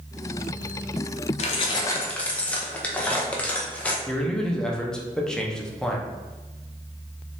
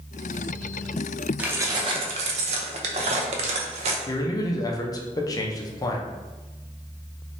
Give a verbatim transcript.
He renewed his efforts, but changed his plan.